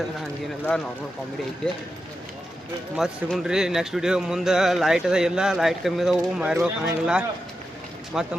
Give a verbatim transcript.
ಹಂಗೇನಿಲ್ಲ, normal comedy ಐತಿ. ಮತ್ತು ಸಿಗುಣ್ರಿ ನೆಕ್ಸ್ಟ್ ವಿಡಿಯೋ. ಮುಂದೆ ಲೈಟ್ ಅದ ಇಲ್ಲ, ಲೈಟ್ ಕಮ್ಮಿ ಅದಾವು, ಮಾರ್ಬೇಕು ಹಂಗಿಲ್ಲ. ಮತ್ತು